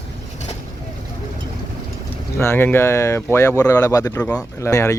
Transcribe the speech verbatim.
நாங்கள் இங்கே போயா போடுற வேலை பார்த்துட்ருக்கோம். எல்லாம்